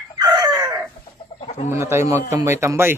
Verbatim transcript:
Ito muna tayo magtambay-tambay.